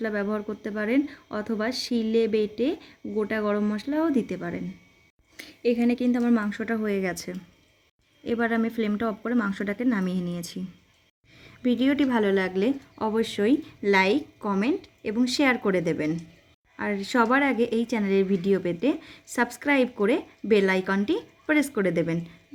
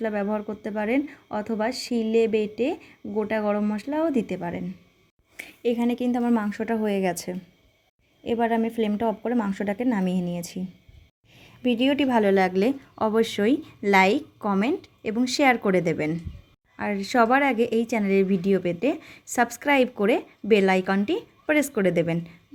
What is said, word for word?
মশলা ব্যবহার করতে পারেন অথবা শিলে বেটে গোটা গরম মশলাও দিতে পারেন। এখানে কিন্তু আমার মাংসটা হয়ে গেছে। এবার আমি ফ্লেমটা অফ করে মাংসটাকে নামিয়ে নিয়েছি। ভিডিওটি ভালো লাগলে অবশ্যই লাইক, কমেন্ট এবং শেয়ার করে দেবেন। আর সবার আগে এই চ্যানেলের ভিডিও পেতে সাবস্ক্রাইব করে বেল আইকনটি প্রেস করে দেবেন।